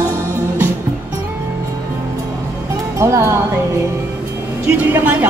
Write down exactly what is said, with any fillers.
好啦，我哋豬豬今晚有